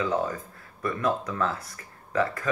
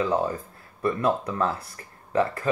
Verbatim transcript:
alive, but not the mask. That